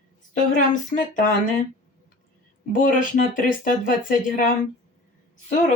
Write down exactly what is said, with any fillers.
сто грам сметани, борошна триста двадцять грам, сорок